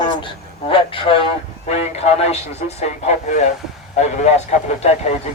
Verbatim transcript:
retro reincarnations that seem popular over the last couple of decades.